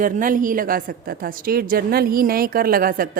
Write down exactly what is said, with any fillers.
journal ही लगा सकता था, स्टेट जर्नल ही नए कर लगा सकता